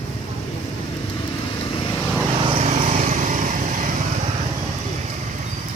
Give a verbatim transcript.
(no speech)